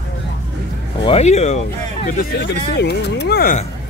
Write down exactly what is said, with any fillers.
How are you? Good to see you. Good to see you.